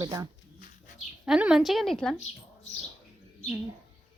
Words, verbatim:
కదా అను మంచిగా ఇట్లా